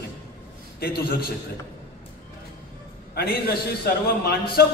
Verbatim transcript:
ते तुझं क्षेत्र आहे. आणि जशी सर्व माणसं